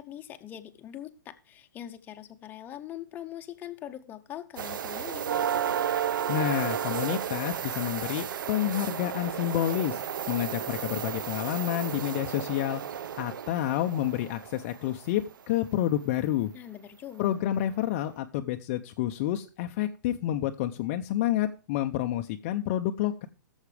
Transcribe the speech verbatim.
bisa jadi duta yang secara sukarela mempromosikan produk lokal ke lingkungan. Nah, komunitas bisa memberi penghargaan simbolis, mengajak mereka berbagi pengalaman di media sosial, atau memberi akses eksklusif ke produk baru. Nah, benar juga. Program referral atau badge khusus efektif membuat konsumen semangat mempromosikan produk lokal.